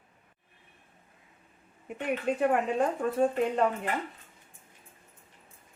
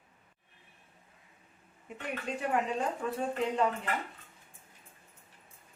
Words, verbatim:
इथे इडलीच्या भांड्याला थोडंसं तेल लावून घ्या.